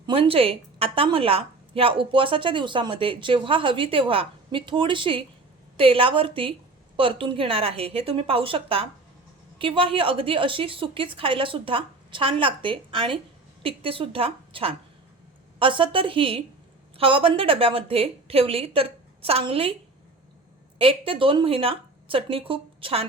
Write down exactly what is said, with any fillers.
म्हणजे आता मला ह्या उपवासाच्या दिवसामध्ये जेव्हा हवी तेव्हा मी थोडीशी तेलावरती परतून घेणार आहे, हे तुम्ही पाहू शकता। किंवा ही अगदी अशी सुकीच खायला सुद्धा छान लागते आणि टिकते सुद्धा छान। असं तर ही हवाबंद डब्यामध्ये ठेवली तर चांगली एक ते दोन महिना चटणी खूप छान